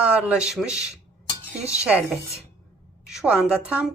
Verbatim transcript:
ağırlaşmış bir şerbet. Şu anda tam